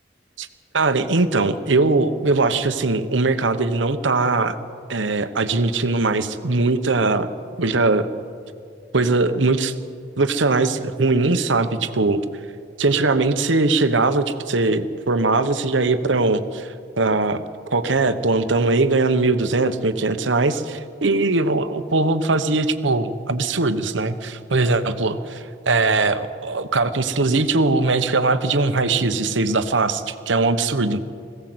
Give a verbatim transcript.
Cara, então, eu, eu acho que assim, o mercado ele não tá é, admitindo mais muita, muita coisa, muitos profissionais ruins, sabe? Tipo, que antigamente você chegava, tipo, você formava, você já ia para um, para qualquer plantão aí ganhando mil e duzentos, mil e quinhentos reais e o, o povo fazia, tipo, absurdos, né? Por exemplo, é, o cara com sinusite, o médico ia lá pedir um raio-x de seios da face, tipo, que é um absurdo.